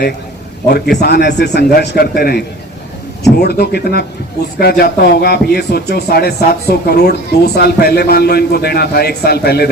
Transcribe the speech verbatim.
और किसान ऐसे संघर्ष करते रहे। छोड़ तो कितना उसका जाता होगा, आप ये सोचो, साढ़े सात सौ करोड़ दो साल पहले मान लो इनको देना था, एक साल पहले